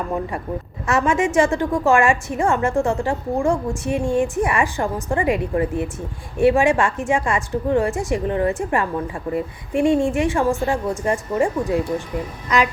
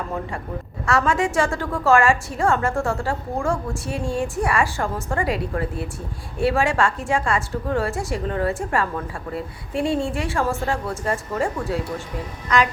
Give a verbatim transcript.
বামন ঠাকুর। আমাদের যতটুকু করার ছিল আমরা তো ততটা পুরো গুছিয়ে নিয়েছি আর সমস্তটা রেডি করে দিয়েছি। এবারে বাকি যা কাজটুকু রয়েছে সেগুলো রয়েছে ব্রাহ্মণ ঠাকুরের। তিনি নিজেই সমস্তটা গোছগাছ করে পুজোয় বসবেন। আর